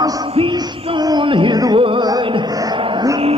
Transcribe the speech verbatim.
He stole his word.